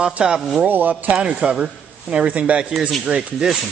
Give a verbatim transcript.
Off top roll up tonneau cover, and everything back here is in great condition.